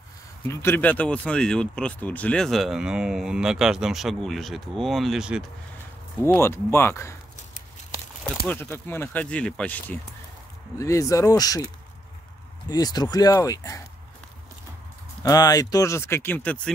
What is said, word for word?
Тут, ребята, вот смотрите, вот просто вот железо, ну, на каждом шагу лежит. Вон лежит. Вот бак. Такой же, как мы находили почти. Весь заросший, весь трухлявый. А, и тоже с каким-то цементом.